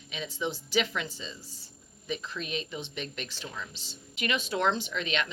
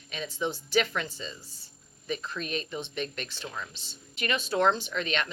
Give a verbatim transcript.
And it's those differences that create those big, big storms. Do you know storms are the atmosphere?